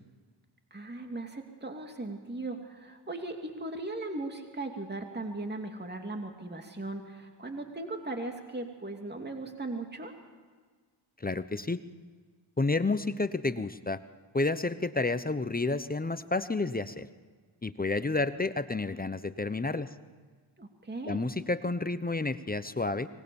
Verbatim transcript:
Ay, me hace todo sentido. Oye, ¿y podría la música ayudar también a mejorar la motivación cuando tengo tareas que pues no me gustan mucho? Claro que sí. Poner música que te gusta puede hacer que tareas aburridas sean más fáciles de hacer y puede ayudarte a tener ganas de terminarlas. Ok. La música con ritmo y energía suave